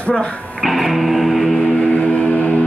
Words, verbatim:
Bro.